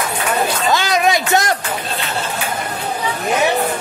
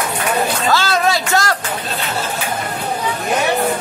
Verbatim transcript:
All right, stop. Yes.